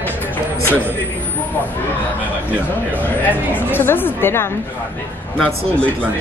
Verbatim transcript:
Seven. Yeah. So this is dinner. No, it's all late lunch.